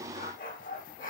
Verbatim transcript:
(no speech)